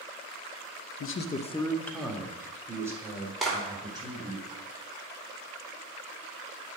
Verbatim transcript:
This is the third time he has had an opportunity